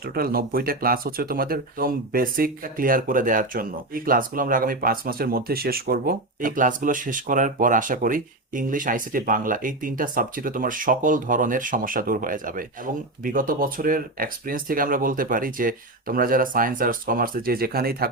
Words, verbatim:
Total নব্বইটা class হচ্ছে তোমাদের একদম বেসিকটা ক্লিয়ার করে দেওয়ার জন্য। এই ক্লাসগুলো আমরা আগামী পাঁচ মাসের মধ্যে শেষ করব। এই ক্লাসগুলো শেষ করার পর আশা করি ইংলিশ, আইসিটি, বাংলা এই তিনটা সাবজেক্টে তোমার সকল ধরনের সমস্যা দূর হয়ে যাবে। এবং বিগত বছরের এক্সপিরিয়েন্স থেকে আমরা বলতে পারি যে তোমরা যারা সায়েন্স, আর্টস, কমার্সে যে যেখানেই থাকো